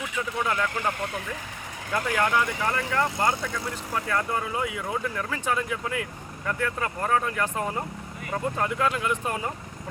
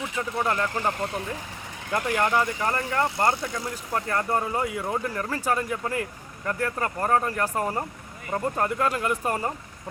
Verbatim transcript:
పూర్తినట్టు కూడా లేకుండా పోతుంది. గత ఏడాది కాలంగా భారత కమ్యూనిస్ట్ పార్టీ ఆధ్వర్యంలో ఈ రోడ్డు నిర్మించాలని చెప్పని పెద్ద ఎత్తున పోరాటం చేస్తూ ఉన్నాం. ప్రభుత్వ అధికారులను కలుస్తూ ఉన్నాం.